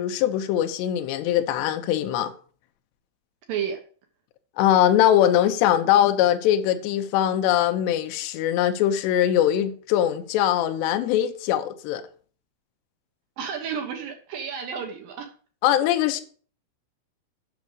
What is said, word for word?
是不是我心里面这个答案，可以吗？可以。啊、呃，那我能想到的这个地方的美食呢，就是有一种叫蓝莓饺子。啊，那个不是黑暗料理吗？啊，那个是